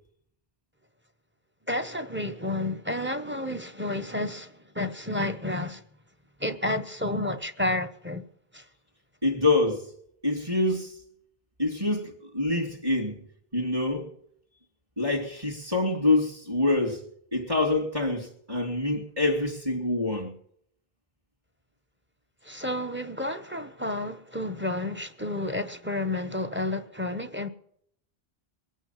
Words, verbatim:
That's a great one. I love how his voice has that slight rasp. It adds so much character. It does. It feels it feels lived in, you know, like he sung those words a thousand times and mean every single one. So we've gone from punk to grunge to experimental electronic and